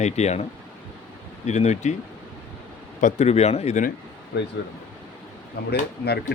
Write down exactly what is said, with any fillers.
നൈറ്റിയാണ്. ഇരുന്നൂറ്റി പത്ത് രൂപയാണ് ഇതിന് പ്രൈസ് വരുന്നത്. നമ്മുടെ നറുക്കെടുപ്പ്